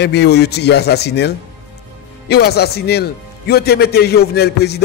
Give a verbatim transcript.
Eh bien, ils ont assassiné. Ils ont assassiné. Ils ont mis Jovenel président.